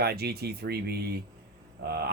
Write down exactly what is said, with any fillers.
got J T three B. Uh,